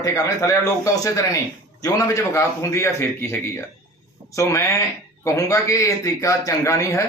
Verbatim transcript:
ਠੇਕਾ ਥੱਲੇ ਲੋਕ ਤਾਂ ਉਸੇ ਤਰ੍ਹਾਂ ਨੇ, ਜੇ ਉਹਨਾਂ ਵਿੱਚ ਵਕਾਤ ਹੁੰਦੀ ਆ ਫਿਰ ਕੀ ਹੈਗੀ ਆ। ਸੋ ਮੈਂ ਕਹੂੰਗਾ ਕਿ ਇਹ ਤਰੀਕਾ ਚੰਗਾ ਨਹੀਂ ਹੈ।